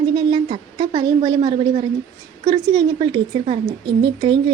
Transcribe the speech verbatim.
അതിനെല്ലാം തത്ത പറയും പോലെ മറുപടി പറഞ്ഞു. കുറച്ച് കഴിഞ്ഞപ്പോൾ ടീച്ചർ പറഞ്ഞു, ഇന്ന് ഇത്രയും